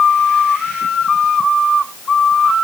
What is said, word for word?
(no speech)